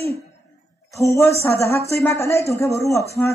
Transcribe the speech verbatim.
thùng vơ sa za hak chui ma ka nai chung khe bo rung ok